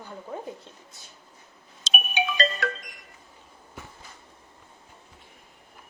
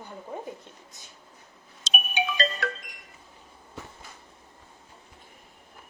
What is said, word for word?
ভালো করে দেখিয়ে দিচ্ছি।